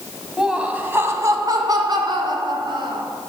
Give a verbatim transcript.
(no speech)